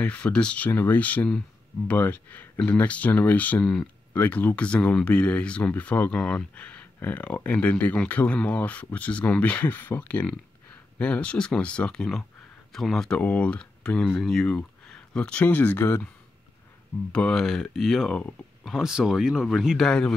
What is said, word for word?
for this generation, but in the next generation, like, Luke isn't gonna be there. He's gonna be far gone, and, and then they're gonna kill him off, which is gonna be fucking, yeah, that's just gonna suck, you know. Killing off the old, bringing the new. Look, change is good, but yo, Han Solo, you know, when he died, it was